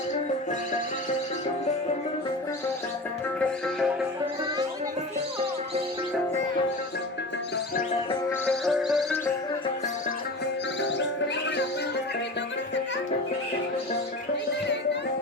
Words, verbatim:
(no speech)